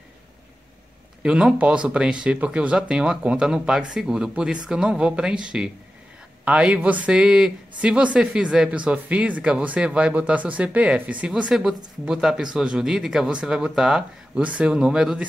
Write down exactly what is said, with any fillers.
Eu não posso preencher porque eu já tenho uma conta no PagSeguro, por isso que eu não vou preencher. Aí você, se você fizer pessoa física, você vai botar seu C P F. Se você botar pessoa jurídica, você vai botar o seu número de